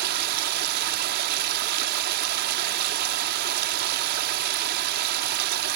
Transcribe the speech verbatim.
(no speech)